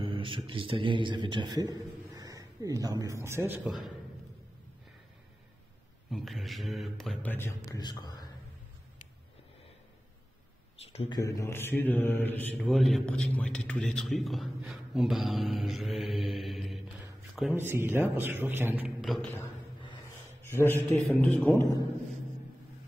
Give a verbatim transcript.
Euh, ce que les Italiens ils avaient déjà fait, et l'armée française, quoi. Donc je pourrais pas dire plus, quoi. Surtout que dans le sud, le sud-ouest, il a pratiquement été tout détruit, quoi. Bon ben, je vais, je vais quand même essayer là, parce que je vois qu'il y a un bloc là. Je vais ajouter F M deux secondes.